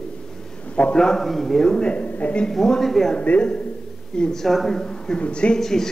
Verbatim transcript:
Og blot lige nævne, at vi burde være med i en sådan hypotetisk